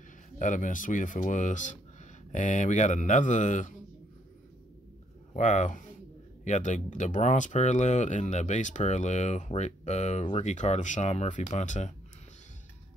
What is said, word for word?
That'd have been sweet if it was. And we got another. Wow. You got the the bronze parallel and the base parallel uh, rookie card of Sean Murphy Bunting.